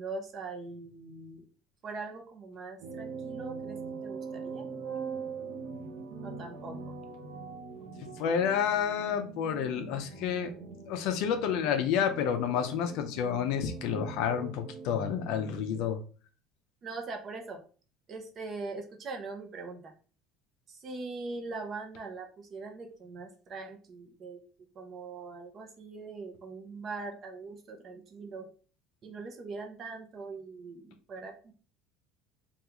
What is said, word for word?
y fuera algo como más tranquilo, ¿crees que te gustaría? No tampoco. Si fuera por el, es que, o sea, sí lo toleraría, pero nomás unas canciones y que lo bajaran un poquito al, al ruido. No, o sea, por eso, este, escucha de nuevo mi pregunta. Si la banda la pusieran de que más tranqui, de que como algo así de como un bar a gusto, tranquilo, y no le subieran tanto y fuera